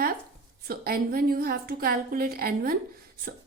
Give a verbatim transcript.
have? So N one you have to calculate N one. So